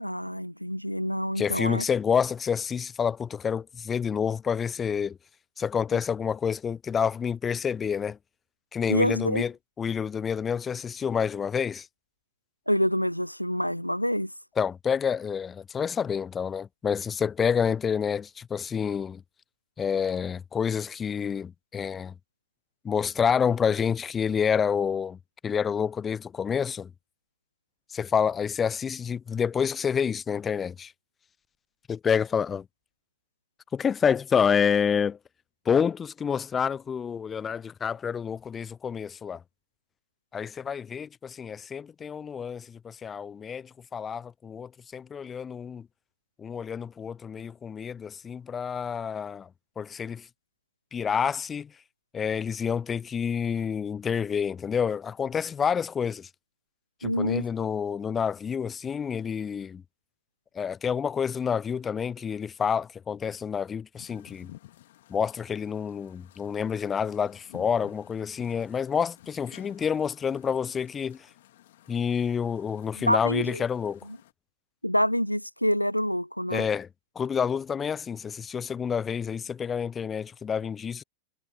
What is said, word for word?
Ah, entendi. Não, Que é não. filme que você gosta, que você assiste e fala, puta, eu quero ver de novo pra ver se, se acontece alguma coisa que, que dava pra mim perceber, né? Que nem o Ilha do Medo. O Ilha do Medo mesmo, você assistiu mais de uma vez? A Ilha do Medo já assisti mais de uma vez? Então, pega. É, você vai saber então, né? Mas se você pega na internet, tipo assim, é, coisas que é, mostraram pra gente que ele era o, que ele era o louco desde o começo, você fala, aí você assiste de- depois que você vê isso na internet. Você pega e fala. Qualquer site, pessoal, é pontos que mostraram que o Leonardo DiCaprio era o louco desde o começo lá. Aí você vai ver, tipo assim, é sempre tem um nuance, tipo assim, ah, o médico falava com o outro, sempre olhando um, um olhando pro outro meio com medo, assim, pra... porque se ele pirasse, é, eles iam ter que intervir, entendeu? Acontece várias coisas. Tipo, nele no, no navio, assim, ele é, tem alguma coisa do navio também que ele fala, que acontece no navio, tipo assim, que mostra que ele não, não lembra de nada lá de fora, alguma coisa assim. É, mas mostra, tipo assim, o filme inteiro mostrando pra você que e o, o- no final ele que era o louco. E dava indício que ele era o louco, né? É, Clube da Luta também é assim. Você assistiu a segunda vez, aí se você pegar na internet o que dava indício.